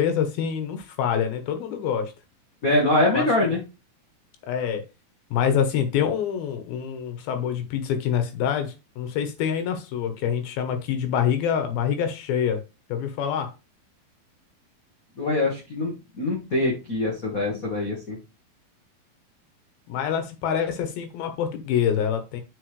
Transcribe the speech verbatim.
Esse assim não falha, né? Todo mundo gosta. É, não, é Mas melhor, né? é, mas assim, tem um, um sabor de pizza aqui na cidade, eu não sei se tem aí na sua, que a gente chama aqui de barriga, barriga cheia. Já ouviu falar? Ué, acho que não, não tem aqui essa, da- essa daí, assim. Mas ela se parece assim com uma portuguesa. Ela tem